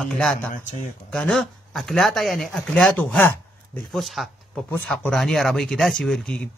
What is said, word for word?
اکلاتا کنه اکلاتا یعنی اکلاتها بالفصحى په فصحى قرآني عربی کې داسې ویل کېږي